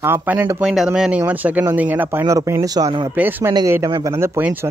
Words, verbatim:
பன்னெண்டு பாயிண்ட் அது மாதிரி நீங்கள் வந்து செகண்ட் வந்தீங்கன்னா பதினோரு பாயிண்ட். ஸோ அந்த பிளேஸ்மெண்ட்டுக்கு ஐட்டமே இப்போ வந்து பாயிண்ட்ஸ்